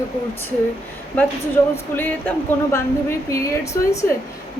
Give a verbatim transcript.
করছে বা কিছু। যখন স্কুলে যেতাম কোনো বান্ধবীর পিরিয়ডস হয়েছে